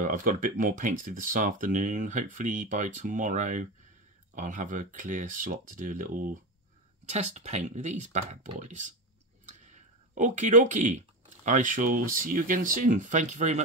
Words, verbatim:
I've got a bit more paint to do this afternoon. Hopefully by tomorrow I'll have a clear slot to do a little test paint with these bad boys. Okie dokie. I shall see you again soon. Thank you very much.